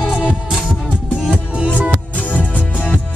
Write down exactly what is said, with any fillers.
(no speech)